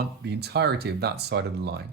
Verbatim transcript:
the entirety of that side of the line.